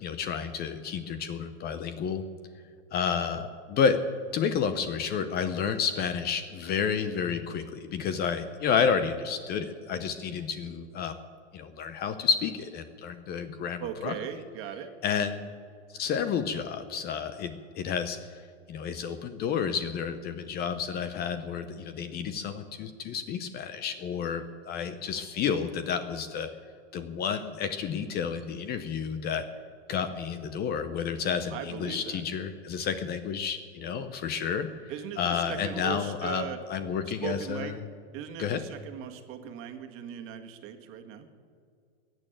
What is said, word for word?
you know, trying to keep their children bilingual. Uh, but to make a long story short, I learned Spanish very, very quickly because I, you know, I'd already understood it. I just needed to, um, you know, learn how to speak it and learn the grammar properly. Okay, got it. And several jobs, uh, it it has, you know, it's opened doors. You know, there there have been jobs that I've had where you know they needed someone to to speak Spanish, or I just feel that that was the the one extra detail in the interview that got me in the door. Whether it's as an I believe English that. teacher as a second language, you know, for sure. Isn't it the Uh, and second now most um, uh, I'm working as spoken a. lang? Isn't Go it the ahead. second most spoken language in the United States right now?